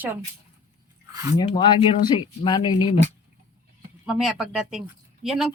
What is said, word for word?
Yung mo agi ron si Manoy ni mo. Mamaya pagdating. Yan ang